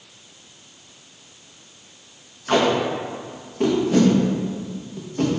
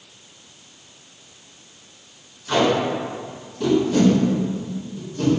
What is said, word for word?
(no speech)